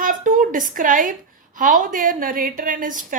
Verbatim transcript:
have to describe how their narrator and his